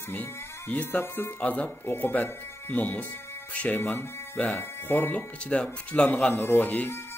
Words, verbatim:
ismi hesapsız azap-oqubat, nomus, pushaymon va xorliq ichida puchlangan ruhi